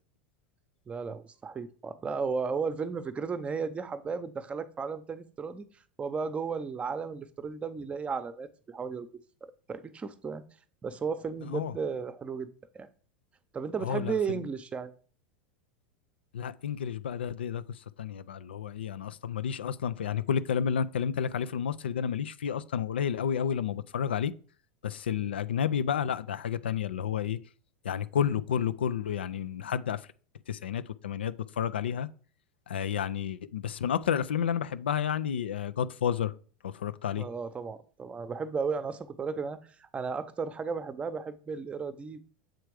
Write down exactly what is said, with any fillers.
لا لا مستحيل. لا هو هو الفيلم فكرته ان هي دي حبايه بتدخلك في عالم تاني افتراضي. هو بقى جوه العالم الافتراضي ده بيلاقي علامات فبيحاول يربط. اكيد شفته يعني. بس هو فيلم بجد اه. حلو جدا يعني. طب انت اه، بتحب لا ايه فيلم. انجلش يعني؟ لا انجليش بقى، ده ده, ده قصة تانية بقى، اللي هو ايه، انا اصلا ماليش اصلا في، يعني كل الكلام اللي انا اتكلمت لك عليه في المصري ده انا ماليش فيه اصلا، وقليل قوي قوي لما بتفرج عليه. بس الاجنبي بقى لا، ده حاجة تانية، اللي هو ايه، يعني كله كله كله، يعني لحد افلام التسعينات والثمانينات بتفرج عليها. آه يعني بس من اكتر الافلام اللي انا بحبها يعني جاد فازر، لو اتفرجت عليه. اه طبعا طبعا انا بحب قوي. انا اصلا كنت اقول لك ان انا انا اكتر حاجه بحبها، بحب الايرا دي